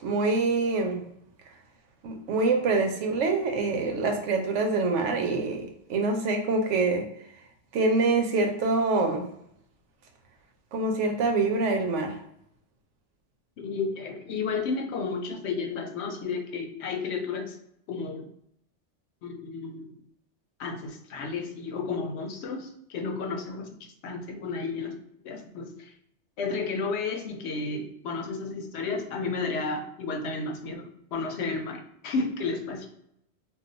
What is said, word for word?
muy, muy impredecible, eh, las criaturas del mar y, y no sé, como que tiene cierto, como cierta vibra el mar. Y eh, igual tiene como muchas leyendas, ¿no? Así de que hay criaturas como mm, ancestrales y, o como monstruos que no conocemos y que están según ahí en las historias. Pues, entre que no ves y que conoces esas historias, a mí me daría igual también más miedo conocer el mar que el espacio.